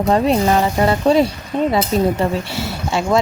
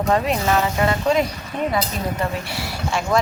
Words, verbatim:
ভাবে নাড়াচাড়া করে রাখি নিতে হবে। একবার